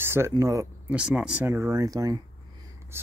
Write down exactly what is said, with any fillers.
setting up. It's not centered or anything.